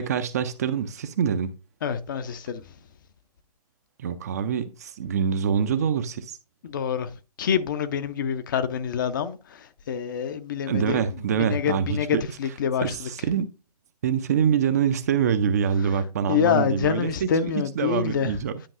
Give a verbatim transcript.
karşılaştırdım. Sis mi dedin? Evet, ben sis dedim. Yok abi, s- gündüz olunca da olur sis. Doğru. Ki bunu benim gibi bir Karadenizli adam eee, Değil bilemedi. mi? Değil Bir, mi? nega- Ben bir hiçbir negatiflikle se- başladık. senin senin senin bir canın istemiyor gibi geldi bak bana, anladın Ya diyeyim. canım Öyleyse hiç, istemiyor hiç devam değil de etmeyeceğim.